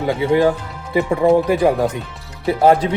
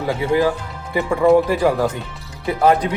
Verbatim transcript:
ਲੱਗੇ ਹੋਏ ਆ ਤੇ ਪੈਟਰੋਲ ਤੇ ਚੱਲਦਾ ਸੀ ਤੇ ਅੱਜ ਵੀ